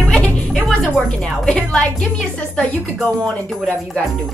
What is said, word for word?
it wasn't working out. Like, give me a sister. You could go on and do whatever you got to do.